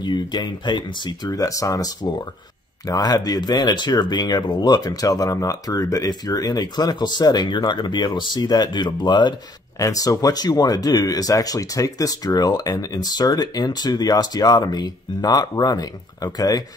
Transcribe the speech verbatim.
you gain patency through that sinus floor. Now, I have the advantage here of being able to look and tell that I'm not through, but if you're in a clinical setting, you're not going to be able to see that due to blood. And so what you want to do is actually take this drill and insert it into the osteotomy, not running, okay?